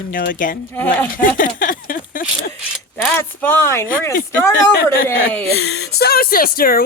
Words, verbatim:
No again. That's fine. We're going to start over today. So, sister,